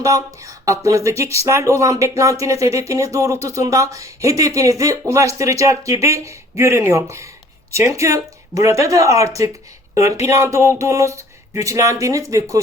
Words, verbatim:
aklınızdaki kişilerle olan beklentiniz, hedefiniz doğrultusunda hedefinizi ulaştıracak gibi görünüyor. Çünkü burada da artık ön planda olduğunuz, güçlendiğiniz ve